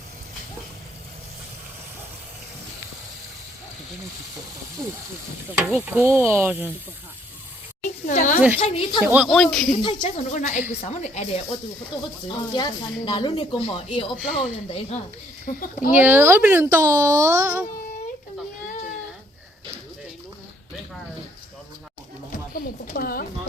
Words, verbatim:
Ủa cô rồi. Thay vì thay ôi ôi thay trái thằng nó nói em cứ sáng mà để ô từ tôi có chữ chứ là lúc này cô mỏ yêu ốp lâu rồi đấy hả nhớ ôi bên đường to có một cục